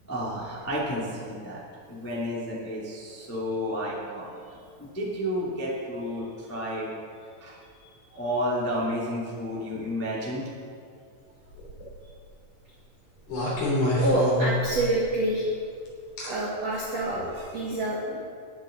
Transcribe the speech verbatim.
Uh, I can see that. Venice is so iconic. Did you get to try all the amazing food you imagined? Locking my Oh, phone. absolutely. Uh, pasta or pizza.